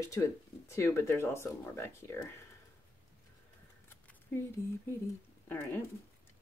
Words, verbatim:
There's two, two, but there's also more back here. Pretty, pretty. All right.